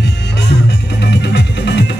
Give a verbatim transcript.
(no speech)